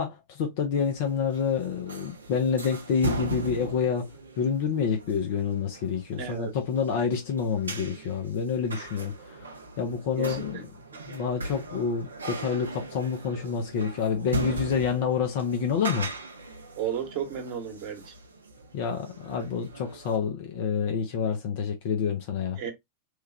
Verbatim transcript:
tutup da diğer insanları benimle denk değil gibi bir egoya büründürmeyecek bir özgüven olması gerekiyor. Evet. Sonra toplumdan ayrıştırmamamız gerekiyor abi. Ben öyle düşünüyorum. Ya bu konu kesinlikle daha çok detaylı, kapsamlı konuşulması gerekiyor abi. Ben yüz yüze yanına uğrasam bir gün olur mu? Olur, çok memnun olurum kardeşim. Ya abi çok sağ ol. Ee, iyi ki varsın. Teşekkür ediyorum sana ya. Evet.